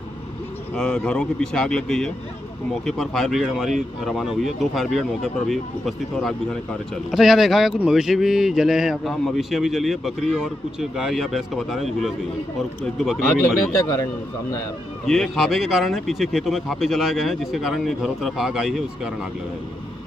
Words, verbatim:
घरों के पीछे आग लग गई है, तो मौके पर फायर ब्रिगेड हमारी रवाना हुई है। दो फायर ब्रिगेड मौके पर भी उपस्थित है और आग बुझाने कार्य चालू है। अच्छा, यहाँ देखा गया कुछ मवेशी भी जले हैं? हाँ, मवेशियाँ भी जली है, बकरी और कुछ गाय या भैंस का बता रहे हैं झुलस गई है और एक दो बकरी भी मरी है। क्या कारण सामने आया? ये खापे के कारण है, पीछे खेतों में खापे जलाए गए हैं जिसके कारण घरों तरफ आग आई है, उसके कारण आग लगाई है।